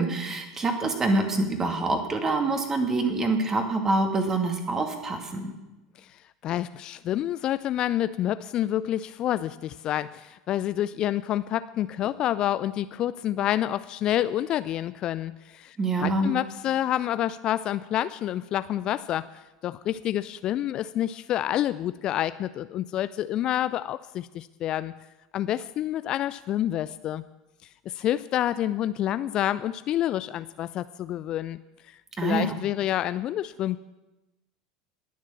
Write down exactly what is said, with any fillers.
Klappt das bei Möpsen überhaupt oder muss man wegen ihrem Körperbau besonders aufpassen? Beim Schwimmen sollte man mit Möpsen wirklich vorsichtig sein, weil sie durch ihren kompakten Körperbau und die kurzen Beine oft schnell untergehen können. Manche Ja, Möpse haben aber Spaß am Planschen im flachen Wasser, doch richtiges Schwimmen ist nicht für alle gut geeignet und und sollte immer beaufsichtigt werden, am besten mit einer Schwimmweste. Es hilft da, den Hund langsam und spielerisch ans Wasser zu gewöhnen. ah ja. Vielleicht wäre ja ein Hundeschwimmkurs